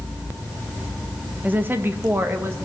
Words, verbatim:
As I said before, it was